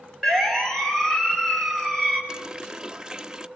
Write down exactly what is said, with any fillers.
(no speech)